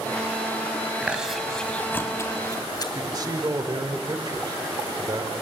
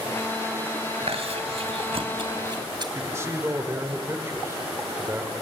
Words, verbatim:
You can see it all there in the picture. That